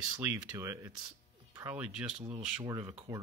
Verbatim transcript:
sleeve to it. It's probably just a little short of a quarter